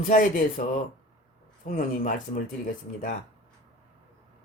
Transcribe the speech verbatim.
은사에 대해서 성령님 말씀을 드리겠습니다.